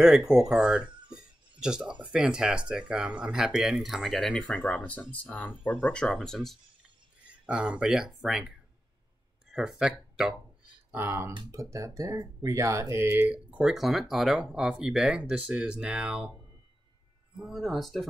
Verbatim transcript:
Very cool card. Just fantastic. Um, I'm happy anytime I get any Frank Robinsons um, or Brooks Robinsons. Um, but yeah, Frank. Perfecto. Um, put that there. We got a Corey Clement auto off eBay. This is now... Oh, no, it's different.